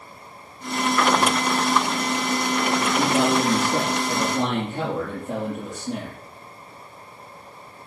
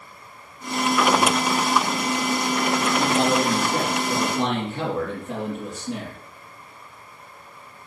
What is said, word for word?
He fell in a flying coward and fell into a snare.